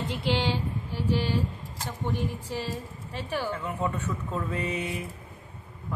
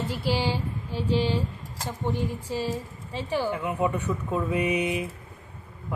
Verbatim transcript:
GK এই যে সব পরিয়ে দিচ্ছে, তাই তো? এখন ফটোশুট করবে।